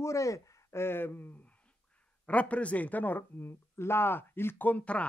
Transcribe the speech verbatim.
Eppure ehm, rappresentano la, il contrasto